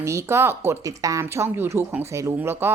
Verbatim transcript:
นี้ก็กดติดตามช่อง ยูทูบ ของสายรุ้งแล้วก็